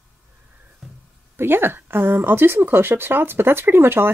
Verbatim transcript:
But yeah, um, I'll do some close-up shots, but that's pretty much all I